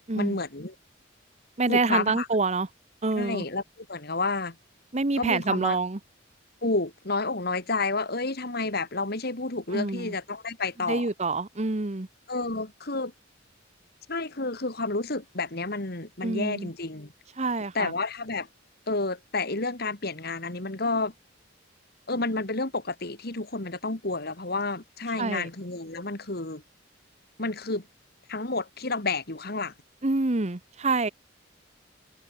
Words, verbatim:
อืม มันเหมือน ถไม่ไูด้ทกฝัันงอะ ตั้งตัวเนาะ เออ ใช่ แล้วคือเหมือนกับว่า ก็มไม่มีแผนีสความำรรัก อง ถูก น้อยอกน้อยใจว่า เฮ้ย ทำไมแบบเราไม่ใช่ผู้ถูกอเืม ลือกที่จะต้องได้ไปต่อ ได้อยู่ต่อ อืม เออ คือ ใช่ คือ คือความรู้สึกแบบเนี้ยมัน มอัืนแยม ่จริง ใช่ๆ แตค่่ะ ว่าถ้าแบบ เออ แต่ไอ้เรื่องการเปลี่ยนงานอันนี้มันก็ เออ มัน มันเป็นเรื่องปกติที่ทุกคนมันจะต้องกลัวอยู่แล้ว เพราะว่า ใช่ ใชงาน่ คือเงิน แล้วมันคือ มันคือทั้งหมดที่เราแบกอยู่ข้างหลัง อืม ใช่